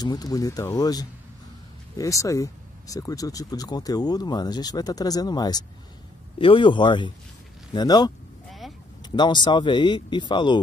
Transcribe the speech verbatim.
Muito bonita hoje. E é isso aí. Se você curtiu o tipo de conteúdo, mano, a gente vai estar tá trazendo mais. Eu e o Jorge, né não? É. Dá um salve aí e falou.